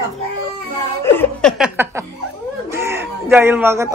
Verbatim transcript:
Jahil banget.